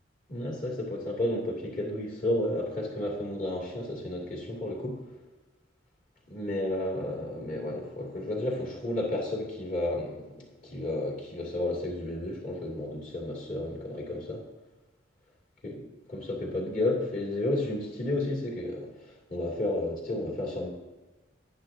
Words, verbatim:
Ouais, c'est vrai que ça pourrait être sympa, donc papier cadeau il sort. Ouais, après, est-ce que ma femme voudrait un chien? Ça, c'est une autre question pour le coup. Mais, euh, mais ouais, faut que je vois déjà, faut que je trouve la personne qui va, qui va, qui va savoir le sexe du bébé. Je pense que je vais demander de ça à ma soeur, une connerie comme ça. Ok. Comme ça, fait pas de gaffe. Et d'ailleurs, j'ai une petite idée aussi, c'est que euh, on va faire, euh, tu sais, on va faire sur